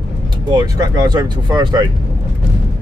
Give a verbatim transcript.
Well, scrapyard's open till Thursday.